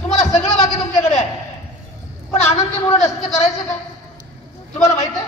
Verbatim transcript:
तुम्हाला सगळं बाकी तुमच्याकडे आहे, पण आनंदी मुलं नसते करायचे काय तुम्हाला माहित आहे?